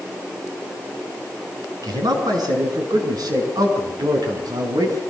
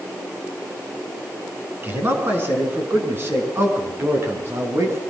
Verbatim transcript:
Get him up, I said, and for goodness sake, open the door, Thomas. I'll wait